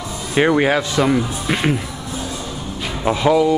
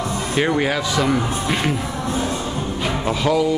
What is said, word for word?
Here we have some a whole